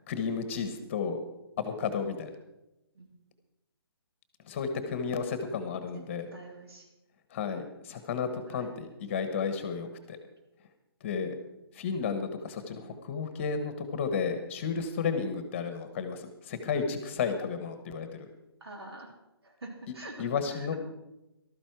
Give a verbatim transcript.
クリームチーズとアボカドみたいな、そういった組み合わせとかもあるので、はい、魚とパンって意外と相性良くて、でフィンランドとかそっちの北欧系のところでシュールストレミングってあるの分かります？世界一臭い食べ物って言われてる。ああ。イワシの